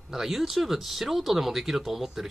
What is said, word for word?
なんか YouTube 素人でもできると思ってる